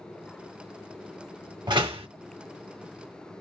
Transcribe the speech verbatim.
(no speech)